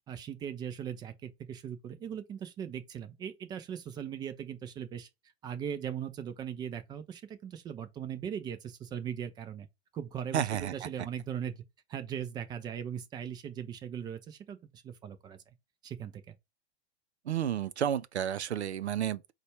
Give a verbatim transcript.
আ শীতের যে আসলে জ্যাকেট থেকে শুরু করে এগুলো কিন্তু আসলে দেখছিলাম। এ এটা আসলে সোশ্যাল মিডিয়াতে কিন্তু আসলে বেশ আগে যেমন হচ্ছে দোকানে গিয়ে দেখা হতো সেটা কিন্তু আসলে বর্তমানে বেড়ে গিয়েছে সোশ্যাল মিডিয়ার কারণে। খুব ঘরে হ্যাঁ, বসে হ্যাঁ, কিন্তু আসলে হ্যাঁ। অনেক ধরনের হ্যাঁ, ড্রেস দেখা যায় এবং স্টাইলিশ এর যে বিষয়গুলো রয়েছে সেটাও কিন্তু আসলে ফলো করা যায় সেখান থেকে। হুম, চমৎকার আসলেই। মানে